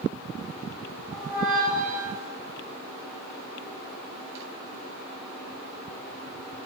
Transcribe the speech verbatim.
(no speech)